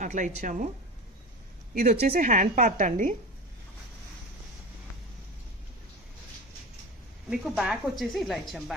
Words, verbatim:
అట్లా ఇచ్చాము. ఇది వచ్చేసి హ్యాండ్ పార్ట్ అండి. మీకు బ్యాక్ వచ్చేసి ఇట్లా ఇచ్చాం.